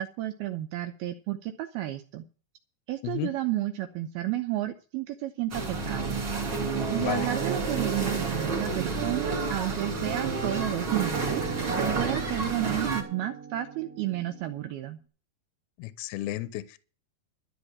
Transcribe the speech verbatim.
puedes preguntarte, ¿por qué pasa esto? Esto Ujú, ayuda mucho a pensar mejor sin que se sienta pesado. Y vale. hablar de lo que viviste con otra persona, aunque sea solo dos minutos, puede hacer el análisis más fácil y menos aburrido. Excelente.